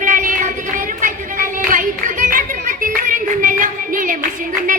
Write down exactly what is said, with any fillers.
വൈറ്റുകൾ അതിർപ്പത്തിൽ ഒരുങ്ങുന്നല്ലോ നീളമുശുങ്ങുന്ന